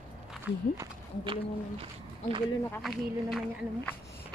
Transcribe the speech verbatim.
Mm-hmm. Ang gulo mo, ang gulo nakakahilo naman yung ano mo.